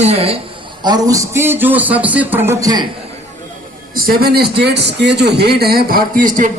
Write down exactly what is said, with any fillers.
है और उसके जो सबसे प्रमुख हैं, सेवन स्टेट्स के जो हेड हैं भारतीय स्टेट